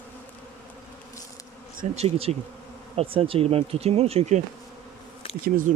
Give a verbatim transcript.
Sen çekil çekil. Hadi sen çekil, ben tutayım bunu çünkü ikimiz dur.